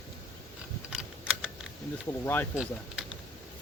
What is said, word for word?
And this little rifle's a